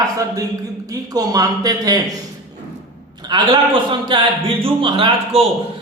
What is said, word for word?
शब्द को मानते थे। अगला क्वेश्चन क्या है, बिरजू महाराज को